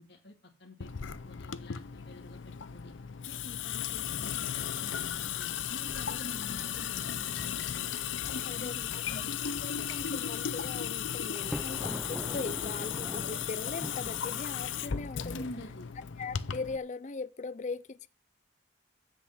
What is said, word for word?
అంటే అవి పక్కన పెట్టేసుకొని ల్యాప్‌టాప్ ఎదురుగా పెట్టుకొని మీకు ఈ పని చేసుకుంటూ మీకెవరు అదే కిచెన్‌లోనే కొంచెం మంచిగా ఉంటుంది. నాకు అనిపిస్తాయి వాళ్ళు అది తినలేరు కదా! తినే ఆప్షనే ఉండదు. ఉండదు. ఆ క్యాఫ్‌టేరియాలోనో ఎప్పుడో బ్రేక్ ఇచ్చి